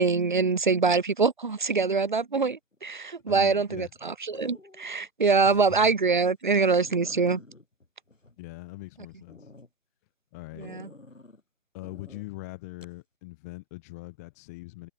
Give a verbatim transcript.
and saying bye to people altogether at that point, but I Mm, don't think yeah. that's an option. Yeah, but I agree, I think another needs to. Yeah, that makes more sense. All right. Yeah. Uh, would you rather invent a drug that saves many